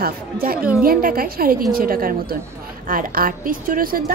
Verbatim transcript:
Half, যা Indian টাকায় সাড়ে তিনশো টাকার মতন। আর আট পিস চুরোসের দাম